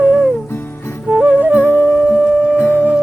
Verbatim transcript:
(no speech)